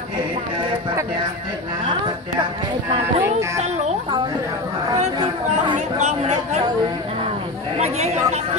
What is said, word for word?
Con lúa con con con con con